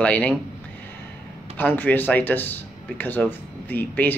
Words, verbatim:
lining. Pancreatitis, because of the basic